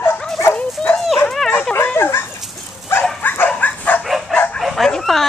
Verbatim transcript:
Hi, baby. Hi, come on. What'd you find?